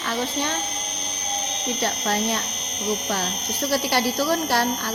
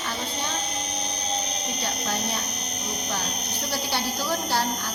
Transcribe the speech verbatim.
arusnya tidak banyak berubah. Justru ketika diturunkan